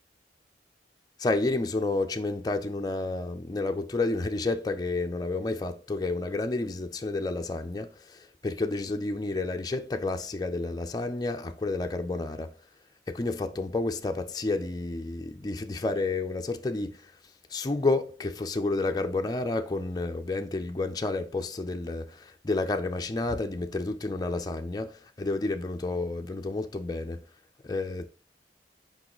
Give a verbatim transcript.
Sai, ieri mi sono cimentato in una- nella cottura di una ricetta che non avevo mai fatto, che è una grande rivisitazione della lasagna, perché ho deciso di unire la ricetta classica della lasagna a quella della carbonara. E quindi ho fatto un po' questa pazzia di, di- di fare una sorta di sugo che fosse quello della carbonara, con eh, ovviamente il guanciale al posto del- della carne macinata, e di mettere tutto in una lasagna. E devo dire, è venuto, è venuto molto bene. Eh,